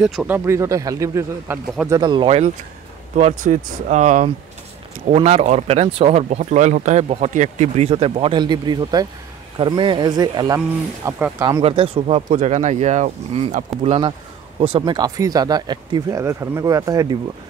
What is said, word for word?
ये छोटा ब्रीड होता है, हेल्दी ब्रीड होता है, बट बहुत ज़्यादा लॉयल टुवर्ड्स इट्स ओनर और पेरेंट्स, और बहुत लॉयल होता है, बहुत ही एक्टिव ब्रीड होता है, बहुत हेल्दी ब्रीड होता है। घर में एज ए अलार्म आपका काम करता है, सुबह आपको जगाना या आपको बुलाना, वो सब में काफ़ी ज़्यादा एक्टिव है। अगर घर में कोई आता है